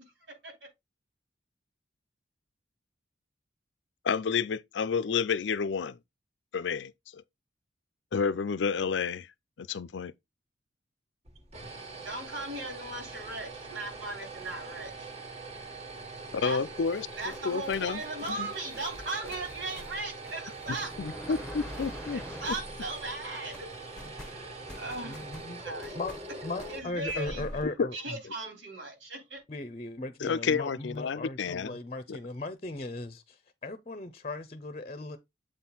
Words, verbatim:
I'm believing I'm gonna live at year one for me. So if I ever move to L A at some point. Don't come here unless you're rich. It's not fun if you're not rich. Oh, uh, of course. That's of course, the whole I know. Point of the movie. Don't come here if you ain't rich. It sucks. It sucks so bad. Oh, my, my, it's are, are, are, are, he hits home too much. Wait, wait, Martina, okay, my, Martina, I understand. Like, Martina, my thing is, everyone tries to go to L A.